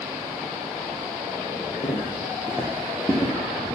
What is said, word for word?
(no speech)